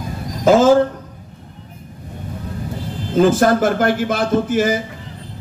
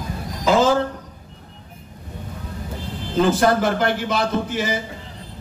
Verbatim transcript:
और नुकसान भरपाई की बात होती है।